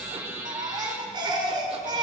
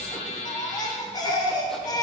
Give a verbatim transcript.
(no speech)